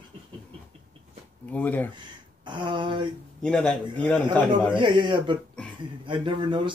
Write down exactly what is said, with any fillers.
Over there. Uh, you know that. You know what I'm talking about, right? Yeah, yeah, yeah. But I never noticed.